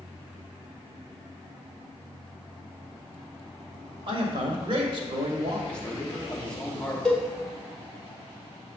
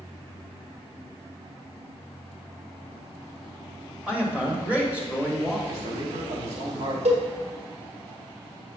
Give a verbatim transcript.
I have found grapes growing wild as the river of his own heart.